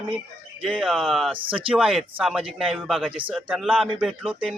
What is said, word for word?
मी जे सचिव आहेत सामाजिक न्याय विभागाचे स त्यांना आम्ही भेटलो. ते